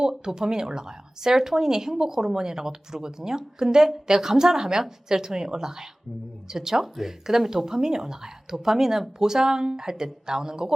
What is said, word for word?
도파민이 올라가요. 세로토닌이 행복 호르몬이라고도 부르거든요. 근데 내가 감사를 하면 세로토닌이 올라가요. 음. 좋죠? 네. 그 다음에 도파민이 올라가요. 도파민은 보상할 때 나오는 거고